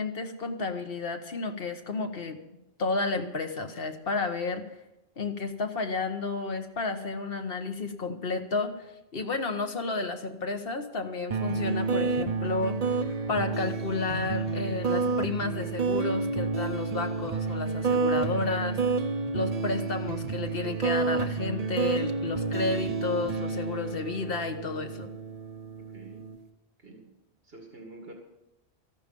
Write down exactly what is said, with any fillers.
es contabilidad, sino que es como que toda la empresa, o sea, es para ver en qué está fallando, es para hacer un análisis completo y bueno, no solo de las empresas, también funciona, por ejemplo, para calcular eh, las primas de seguros que dan los bancos o las aseguradoras, los préstamos que le tienen que dar a la gente, los créditos, los seguros de vida y todo eso. Ok, ok. ¿Sabes que nunca